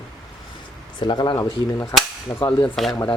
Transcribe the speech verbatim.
เสร็จแล้วก็ลั่นออกไปทีนึงนะครับแล้วก็เลื่อนสไลด์ออกมาได้